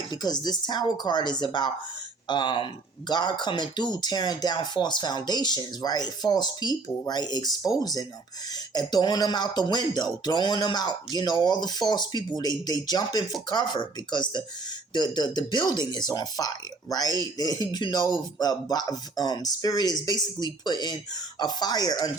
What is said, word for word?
because this Tower card is about um, God coming through, tearing down false foundations, right? False people, right? Exposing them and throwing them out the window, throwing them out, you know, all the false people, they, they jump in for cover because the, the, the, the building is on fire, right? You know, uh, um, Spirit is basically putting a fire under